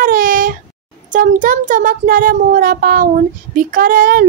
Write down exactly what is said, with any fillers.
अरे चमचम चमकणाऱ्या मोहरा पाहून भिकाऱ्याला